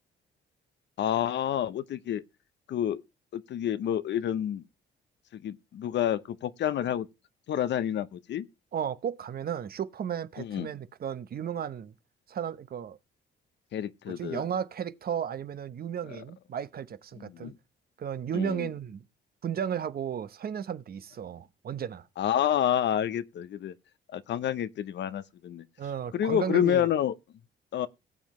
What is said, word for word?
아, 어떻게 그 어떻게 뭐 이런 저기 누가 그 복장을 하고 돌아다니나 보지? 어, 꼭 가면은 슈퍼맨, 음, 배트맨 그런 유명한 사람, 그 뭐지? 캐릭터들. 영화 캐릭터 아니면은 유명인 어, 마이클 잭슨 같은 음, 그런 음. 유명인 분장을 하고 서 있는 사람들이 있어. 언제나. 아, 아, 알겠다. 그래. 아, 관광객들이 많아서 그렇네. 어, 그리고 관광객이 그러면은 어